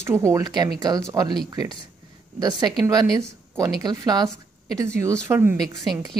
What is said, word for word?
to hold chemicals or liquids. The second one is conical flask. It is used for mixing